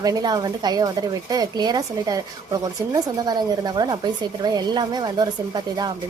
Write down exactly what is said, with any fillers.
வெண்ணிலாவை வந்து கையை உதறி விட்டு கிளியராக சொல்லிட்டாரு, உனக்கு ஒரு சின்ன சொந்தக்காரங்க இருந்தால் கூட நான் போய் சேர்த்துருவேன், எல்லாமே வந்து ஒரு சிம்பத்தி தான் அப்படின்னு